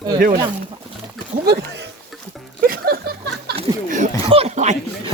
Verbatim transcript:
เที่ยวนะ